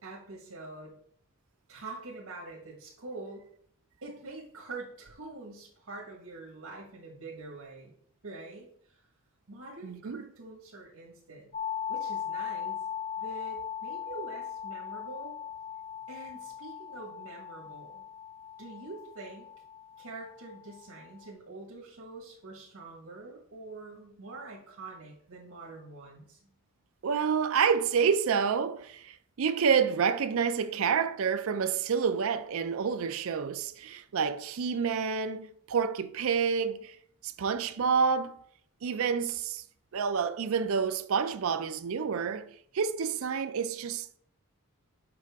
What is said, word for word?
episode talking about it in school, it made cartoons part of your life in a bigger way, right? Modern mm-hmm. cartoons are instant, which is nice, but maybe less memorable. And speaking of memorable, do you think character designs in older shows were stronger or more iconic than modern ones? Well, I'd say so. You could recognize a character from a silhouette in older shows like He Man, Porky Pig, SpongeBob. Even s- well, well, even though SpongeBob is newer, his design is just